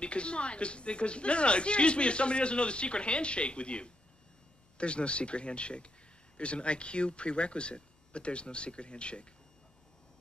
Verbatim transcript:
Because, Come on. Because, because, no, no, no, excuse me if somebody doesn't know the secret handshake with you. There's no secret handshake. There's an I Q prerequisite, but there's no secret handshake.